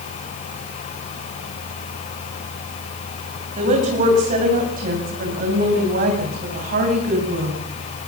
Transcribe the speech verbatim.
They went to work setting up tents and unloading wagons with a hearty good will,